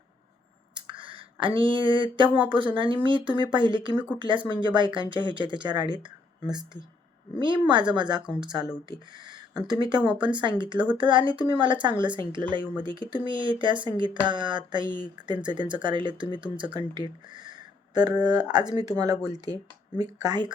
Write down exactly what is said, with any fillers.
आणि तेव्हापासून आणि मी तुम्ही पाहिले की मी कुठल्याच म्हणजे बायकांच्या ह्याच्या त्याच्या राडीत नसते. मी माझं माझं अकाउंट चालवते. आणि तुम्ही तेव्हा पण सांगितलं होतं आणि तुम्ही मला चांगलं सांगितलं लाईव्हमध्ये की तुम्ही त्या संगीता ताई त्यांचं त्यांचं करायला तुम्ही तुमचं कंटेंट. तर आज मी तुम्हाला बोलते मी काय